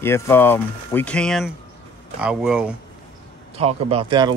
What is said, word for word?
If um, we can, I will talk about that a